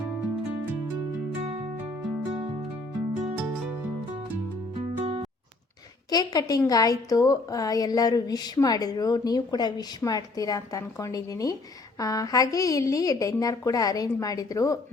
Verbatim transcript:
Cake cutting ಆಯಿತು, ಎಲ್ಲರೂ wish ಮಾಡಿದರು. ನೀವು ಕೂಡ ವಿಶ್ ಮಾಡ್ತೀರಾ ಅಂತ ಅಂದ್ಕೊಂಡಿದ್ದೀನಿ. ಹಾಗೆ ಇಲ್ಲಿ ಡಿನ್ನರ್ ಕೂಡ ಅರೇಂಜ್ ಮಾಡಿದರು.